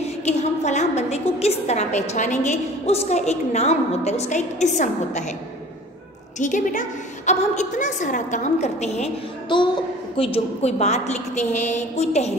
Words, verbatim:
कि हम फलां बंदे को किस तरह पहचानेंगे, उसका एक नाम होता है, उसका एक इस्म होता है। ठीक है बेटा, अब हम इतना सारा काम करते हैं तो कोई जो कोई बात लिखते हैं, कोई तहरीर